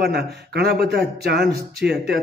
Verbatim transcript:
ઘણા બધા ચાન્સ છે.